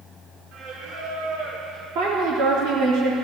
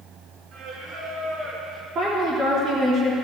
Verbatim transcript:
Finally, Dorothy ventured